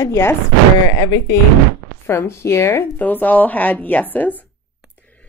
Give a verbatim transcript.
Yes for everything from here. Those all had yeses.